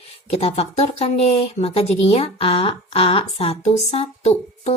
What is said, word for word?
Kita faktorkan deh, maka jadinya A, A, satu, satu.